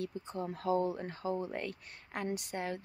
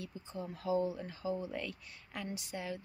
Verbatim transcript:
become whole and holy, and so